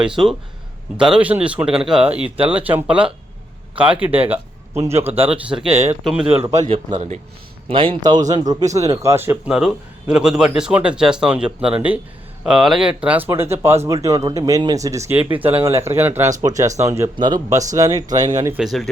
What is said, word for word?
వయసు. ధర విషయం తీసుకుంటే కనుక ఈ తెల్ల చెంపల కాకి డేగ పుంజు యొక్క ధర వచ్చేసరికి తొమ్మిది వేల రూపాయలు చెప్తున్నారండి. నైన్ థౌజండ్ రూపీస్లో దీనికి కాస్ట్ చెప్తున్నారు. దీనిలో కొద్దిగా డిస్కౌంట్ అయితే చేస్తామని చెప్తున్నారండి. అలాగే ట్రాన్స్పోర్ట్ అయితే పాసిబిలిటీ ఉన్నటువంటి మెయిన్ మెయిన్ సిటీస్కి ఏపీ తెలంగాణలో ఎక్కడికైనా ట్రాన్స్పోర్ట్ చేస్తామని చెప్తున్నారు. బస్ కానీ ట్రైన్ కానీ ఫెసిలిటీ